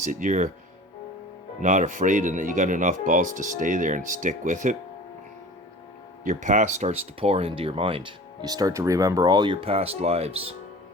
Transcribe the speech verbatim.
that you're not afraid and that you got enough balls to stay there and stick with it, your past starts to pour into your mind. You start to remember all your past lives.